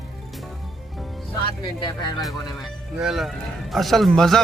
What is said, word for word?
सात मिनट है पैर कोने में। असल मजा